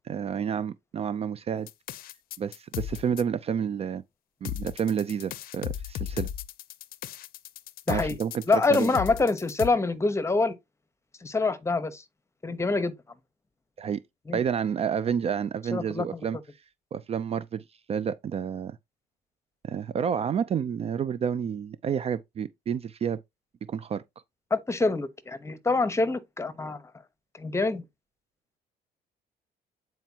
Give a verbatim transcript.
آآ أي نعم نوعًا ما مساعد، بس بس الفيلم ده من الأفلام ال من الأفلام اللذيذة في في السلسلة. ده ما أعرفش أنت حقيقي. ممكن لأ اتفرّجت Iron Man عليه؟ عامةً السلسلة من الجزء الأول، سلسلة لوحدها بس، كانت جميلة جدًا عامةً. ده حقيقي، إمم. بعيدًا عن أفنج عن السلسلة Avengers كلّها كانت وأفلام مختلفة. وأفلام مارفل لا، لأ ده آآ روعة، عامةً روبرت داوني أي حاجة بي بينزل فيها بيكون خارق. حتى شيرلوك، يعني طبعًا شيرلوك أنا كان جامد